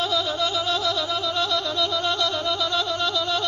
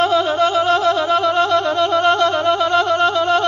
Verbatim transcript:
(no speech)